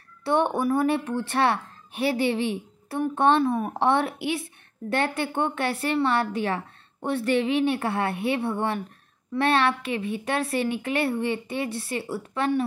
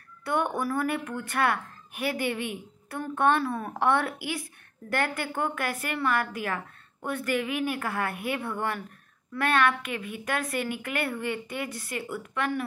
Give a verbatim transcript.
तो उन्होंने पूछा, हे देवी, तुम कौन हो और इस दैत्य को कैसे मार दिया? उस देवी ने कहा, हे भगवान, मैं आपके भीतर से निकले हुए तेज से उत्पन्न